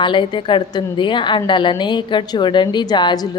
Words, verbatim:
మాలైతే కడుతుంది. అండ్ అలానే ఇక్కడ చూడండి జాజులు